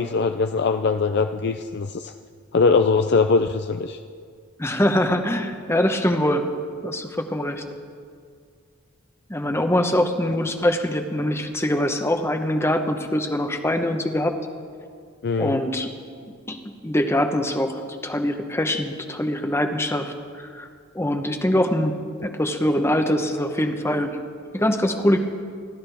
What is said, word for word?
ich so halt den ganzen Abend lang in seinen Garten gehst. Und das ist, hat halt auch so was Therapeutisches, finde ich. Ja, das stimmt wohl. Da hast du vollkommen recht. Ja, meine Oma ist auch ein gutes Beispiel. Die hat nämlich witzigerweise auch einen eigenen Garten und früher sogar noch Schweine und so gehabt. Mhm. Und der Garten ist auch total ihre Passion, total ihre Leidenschaft. Und ich denke auch im etwas höheren Alter ist es auf jeden Fall eine ganz, ganz coole